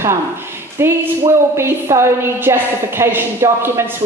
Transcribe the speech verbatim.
come. These will be phony justification documents